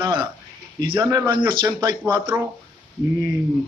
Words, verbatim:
Y ya en el año ochenta y cuatro, mmm,